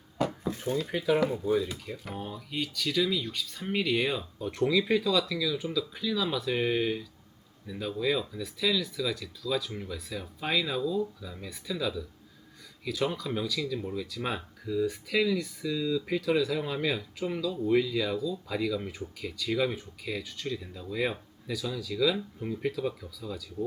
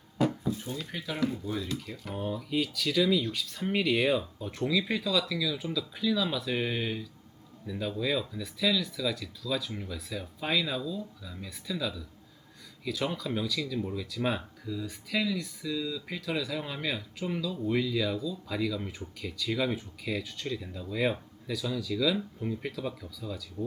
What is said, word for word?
종이 필터를 한번 보여드릴게요. 어, 이 지름이 육십삼 밀리미터예요. 어, 종이 필터 같은 경우는 좀 더 클린한 맛을 낸다고 해요. 근데 스테인리스가 이제 두 가지 종류가 있어요. 파인하고 그 다음에 스탠다드. 이게 정확한 명칭인지는 모르겠지만 그 스테인리스 필터를 사용하면 좀 더 오일리하고 바디감이 좋게, 질감이 좋게 추출이 된다고 해요. 근데 저는 지금 종이 필터밖에 없어가지고